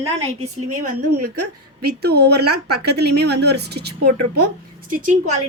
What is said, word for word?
எல்லா நைட்டிஸ்லையுமே வந்து உங்களுக்கு வித் ஓவர்லாக் பக்கத்துலையுமே வந்து ஒரு ஸ்டிச் போட்டிருப்போம். Stitching quality